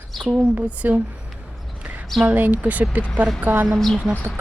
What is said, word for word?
клумбу цю маленьку, що під парканом можна